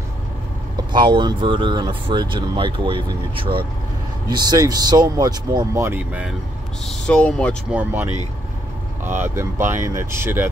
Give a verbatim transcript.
a power inverter and a fridge and a microwave in your truck. You save so much more money, man. So much more money uh, than buying that shit at